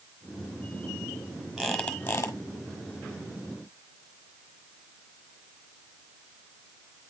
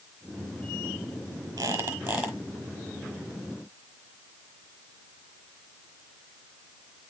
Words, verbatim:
(no speech)